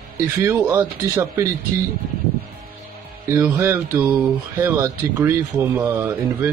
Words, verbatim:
if you are disability, you have to have a degree from uh, university.